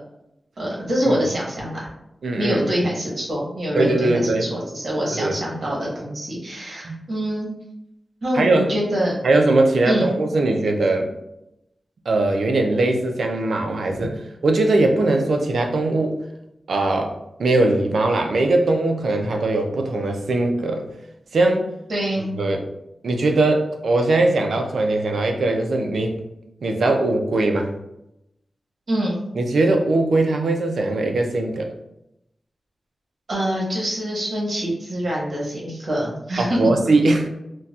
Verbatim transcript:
呃，这是我的想象啊，没有嗯嗯，对还是错，没有对对人对还对对，是错，只是我想是。象到的东西。嗯，那我觉还有得，还有什么其他动嗯物是你觉得呃有一点类似像猫，还是我觉得也不能说其他动物呃没有礼貌啦，每一个动物可能它都有不同的性格，像对，呃你觉得我现在想到突然间想到一个就是你你知道乌龟吗？嗯你觉得乌龟它会是怎样的一个性格？呃，就是顺其自然的性格。哦，佛系。